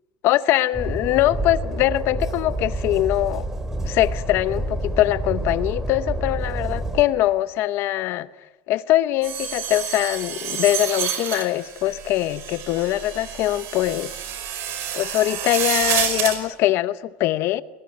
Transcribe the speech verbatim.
O sea, no, pues de repente como que sí, no se extraña un poquito la compañía y todo eso, pero la verdad que no, o sea, la estoy bien, fíjate, o sea, desde la última vez pues que, que tuve una relación, pues, pues ahorita ya digamos que ya lo superé.